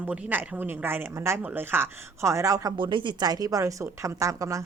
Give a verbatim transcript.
บุญที่ไหนทำบุญอย่างไรเนี่ยมันได้หมดเลยค่ะขอให้เราทำบุญด้วยจิตใจที่บริสุทธิ์ทำตามกำลัง